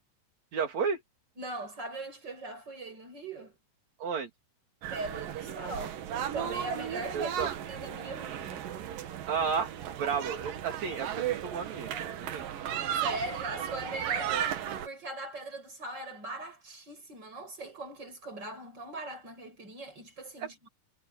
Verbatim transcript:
Já foi? Não, sabe onde que eu já fui aí no Rio? Onde? Pedra do Sal. Tomei a melhor geladinha da minha vida. Ah, bravo. Assim, é porque eu tomou a minha. Sério, a sua é melhor. Porque a da Pedra do Sal era baratíssima. Não sei como que eles cobravam tão barato na caipirinha. E tipo assim, É, tinha